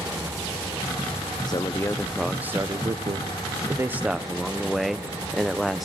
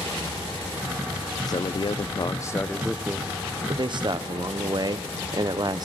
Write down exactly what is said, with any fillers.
Some of the other frogs started whipping, but they stopped along the way, and at last